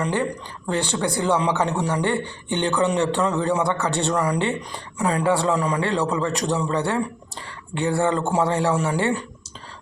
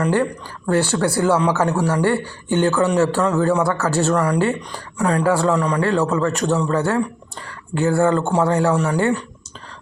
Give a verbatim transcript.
అండి waste place ఇల్లు అమ్మకానికి ఉందండి. ఇల్లు ఎక్కడ ఉందో చెప్తాను, వీడియో మాత్రం కట్ చేసి చూడండి. మనం ఎంట్రన్స్లో ఉన్నామండి, లోపల పోయి చూద్దాం. ఇప్పుడైతే గేట్ దగ్గర లుక్ మాత్రం ఇలా ఉందండి.